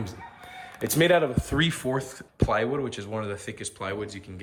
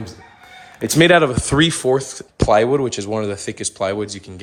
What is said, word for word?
It's made out of a three-fourths plywood, which is one of the thickest plywoods you can get.